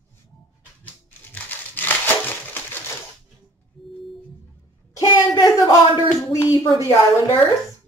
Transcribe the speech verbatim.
Can Bishop Anders Lee for the Islanders.